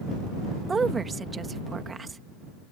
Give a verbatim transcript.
Over, said Joseph Poorgrass.